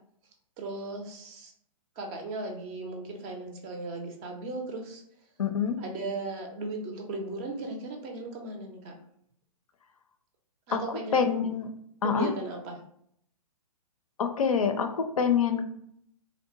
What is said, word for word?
Terus Kakaknya lagi mungkin finansialnya lagi stabil, terus Mhm. ada duit untuk liburan, kira-kira pengen ke mana nih, Kak? Atau Aku pengen peng heeh? kegiatan apa? Oke, aku pengen